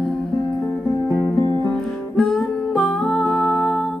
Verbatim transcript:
눈